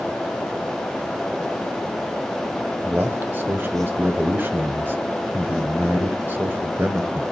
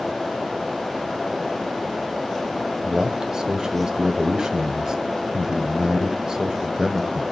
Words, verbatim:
Black socialist revolutionaries in the United Social Democrats.